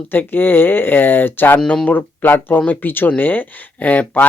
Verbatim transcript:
থেকে চার নম্বর প্ল্যাটফর্মে পিছনে